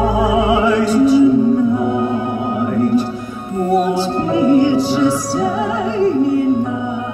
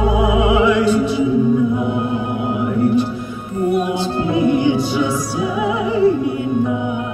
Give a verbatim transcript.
Tonight, what is the saying now?